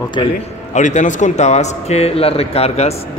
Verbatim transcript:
Ok. ¿Vale? Ahorita nos contabas que las recargas